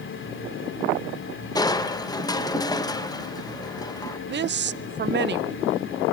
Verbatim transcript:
This, for many,